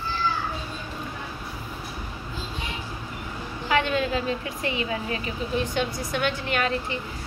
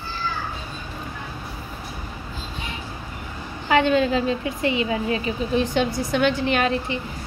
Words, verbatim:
आज मेरे घर में फिर से ये बन रही है क्योंकि कोई सब्ज़ी समझ नहीं आ रही थी।